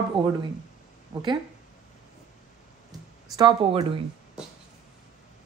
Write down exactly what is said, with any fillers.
overdoing. Okay, stop overdoing.